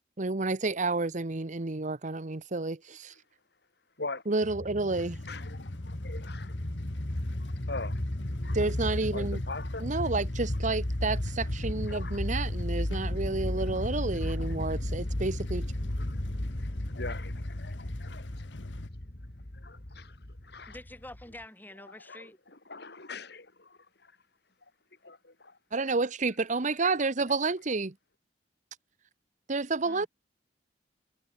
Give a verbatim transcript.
Like, when I say hours, I mean in New York, I don't mean Philly. What? Little Italy. Oh. There's not Like the even pasta? No, like, just, like, that section of Manhattan, there's not really a Little Italy anymore, it's it's basically ch Yeah. Did you go up and down Hanover Street? I don't know what street, but oh my god, there's a Valenti. There's a Valen Mm.